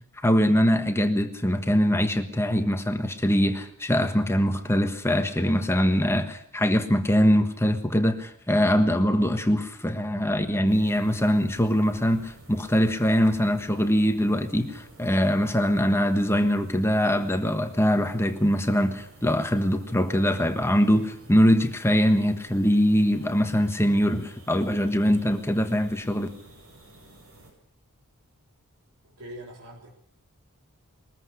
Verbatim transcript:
احاول ان انا اجدد في مكان المعيشه بتاعي، مثلا اشتري شقه في مكان مختلف، اشتري مثلا آه، حاجه في مكان مختلف وكده. آه، ابدا برضو اشوف آه، يعني مثلا شغل مثلا مختلف شويه. يعني مثلا في شغلي دلوقتي آه، مثلا انا ديزاينر وكده، ابدا بقى وقتها الواحد هيكون مثلا لو اخد دكتوراه وكده فيبقى عنده نوليدج كفايه ان هي تخليه يبقى مثلا سينيور او يبقى جادجمنتال كده، فاهم، في الشغل. اوكي، انا فهمتك.